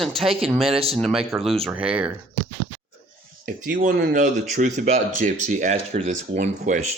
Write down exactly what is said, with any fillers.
taking medicine to make her lose her hair. If you want to know the truth about Gypsy, ask her this one question.